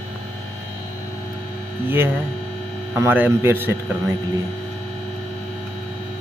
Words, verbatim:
ये है हमारा एम्पेयर सेट करने के लिए।